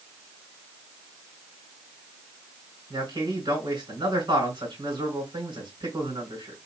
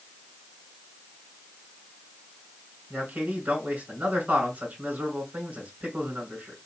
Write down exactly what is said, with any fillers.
Now, Katie, don't waste another thought on such miserable things as pickles and undershirts.